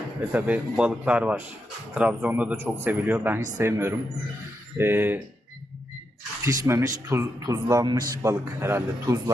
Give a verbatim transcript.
Ve tabi balıklar var. Trabzon'da da çok seviliyor. Ben hiç sevmiyorum. Ee, pişmemiş, tuz, tuzlanmış balık herhalde. Tuzla